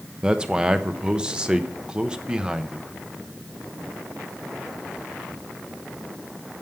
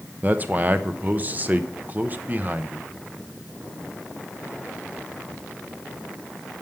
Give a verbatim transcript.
That's why I propose to stay close behind you.